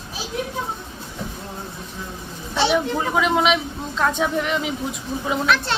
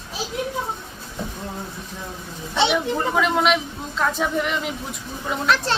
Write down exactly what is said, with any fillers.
ভুল করে মনে হয় কাঁচা ভেবে আমি ভুল করে মনে হয়